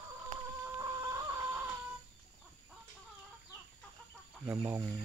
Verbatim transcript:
Nó mong